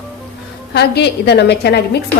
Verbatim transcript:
ಹಾಗೆ ಇದನ್ನೊಮ್ಮೆ ಚೆನ್ನಾಗಿ ಮಿಕ್ಸ್